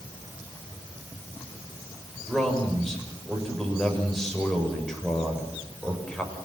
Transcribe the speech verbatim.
Drums, or to the leavened soil they trod, or cap